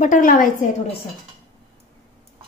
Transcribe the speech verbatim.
Butter लावायचं आहे थोडंसं.